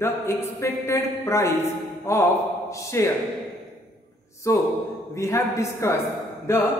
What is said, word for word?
the expected price of share. So we have discussed the